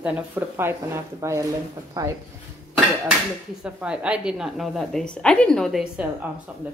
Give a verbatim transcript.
Then for the pipe, and I have to buy a length of pipe, a little piece of pipe. I did not know that they. I didn't know they sell um something.